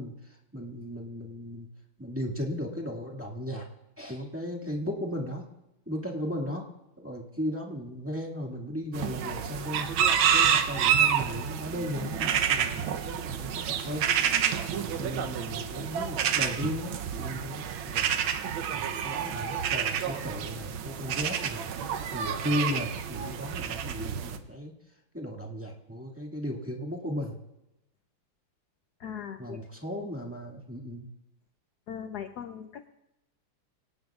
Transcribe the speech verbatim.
mình mình mình mình điều chỉnh được cái độ đậm nhạt của cái cây bút của mình đó, bức tranh của mình đó, rồi khi đó mình ven rồi mình mới đi vào làm lại sang bên cái cái nó đơn giản cái là mình đầu tiên khi mà cái cái độ đậm nhạt của cái cái điều khiển của bút của mình. À, và một số mà mà ừ, ừ. À, vậy còn cách